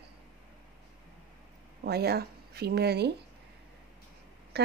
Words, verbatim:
wayar female ni.